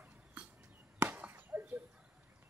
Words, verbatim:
(no speech)